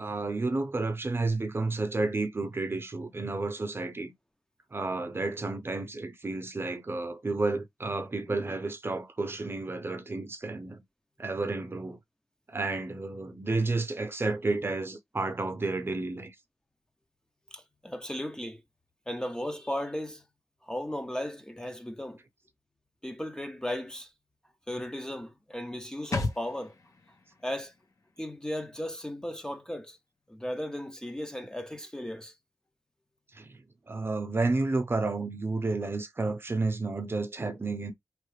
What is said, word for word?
Uh, you know, corruption has become such a deep-rooted issue in our society uh, that sometimes it feels like uh, people uh, people have stopped questioning whether things can ever improve, and uh, they just accept it as part of their daily life. Absolutely. And the worst part is how normalized it has become. People treat bribes, favoritism, and misuse of power as if they are just simple shortcuts rather than serious and ethics failures. Uh, when you look around, you realize corruption is not just happening in